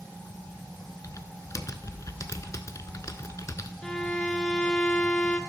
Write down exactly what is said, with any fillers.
(no speech)